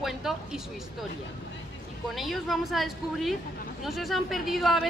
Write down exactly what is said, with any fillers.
cuento y su historia. Y con ellos vamos a descubrir, no se os han perdido a veces